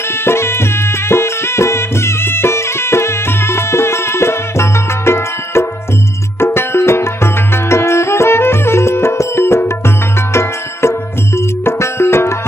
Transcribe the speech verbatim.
(no speech)